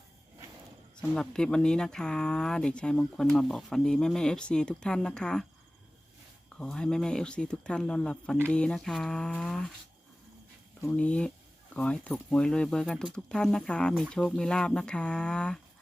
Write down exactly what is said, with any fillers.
สำหรับคลิปวันนี้นะคะเด็กชายมงคลมาบอกฝันดีแม่แม่เอฟซีทุกท่านนะคะขอให้แม่แม่เอฟซีทุกท่านนอนหลับฝันดีนะคะพรุ่งนี้ขอให้ถูกหวยรวยเบอร์กันทุกๆท่านนะคะมีโชคมีลาภนะคะ